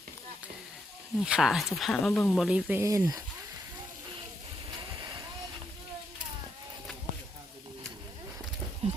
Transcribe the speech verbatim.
นี่ค่ะจะพามาเบิ่งบริเวณ